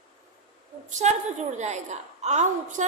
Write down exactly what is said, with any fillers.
उपसर्ग जुड़ जाएगा। आ उपसर्ग